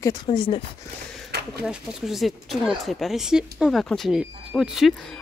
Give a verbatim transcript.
quatre-vingt-dix-neuf. Donc là je pense que je vous ai tout montré par ici. On va continuer au-dessus.